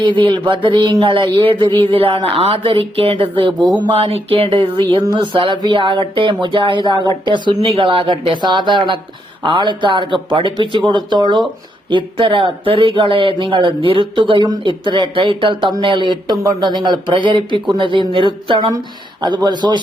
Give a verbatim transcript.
രീതിയിൽ ബദരീങ്ങളെ ഏത് രീതിയിലാണ് ആദരിക്കേണ്ടത്, ബഹുമാനിക്കേണ്ടത് എന്ന് സലഫിയാകട്ടെ, മുജാഹിദാകട്ടെ, സുന്നികളാകട്ടെ സാധാരണ ആൾക്കാർക്ക് പഠിപ്പിച്ചു കൊടുത്തോളൂ. ഇത്തര തെറികളെ നിങ്ങൾ നിർത്തുകയും ഇത്തരം ടൈറ്റിൽ തംബ്നെയിൽ ഇട്ടും കൊണ്ട് നിങ്ങൾ പ്രചരിപ്പിക്കുന്നത് നിർത്തണം. അതുപോലെ